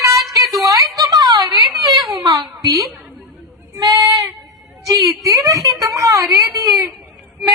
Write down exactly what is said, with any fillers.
राज के दुआएं तुम्हारे लिए हूँ मांगती, मैं जीती रही तुम्हारे लिए।